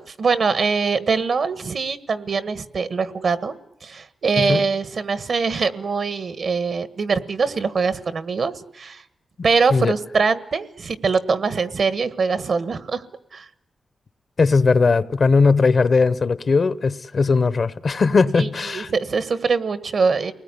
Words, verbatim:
Bueno, eh, de LOL sí, también este, lo he jugado. Ujú. Eh, se me hace muy eh, divertido si lo juegas con amigos, pero Ya. frustrante si te lo tomas en serio y juegas solo. Eso es verdad. Cuando uno tryhardea en solo queue, es, es un horror. Sí, se, se sufre mucho. eh,